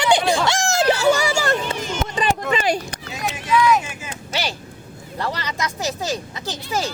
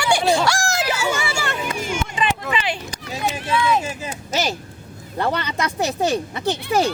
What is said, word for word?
Oh, ya Allah. Try, try. Okay, okay, okay, okay. Hey, lawan atas, stay, stay. Nakik, stay.